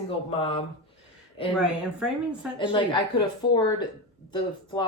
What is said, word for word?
single mom. And, right, and framing such. And like I could afford the flower.